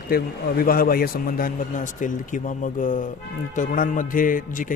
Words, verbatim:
ते विवाहबाह्य संबंधांमधनं असतील किंवा मग तरुणांमध्ये जी काही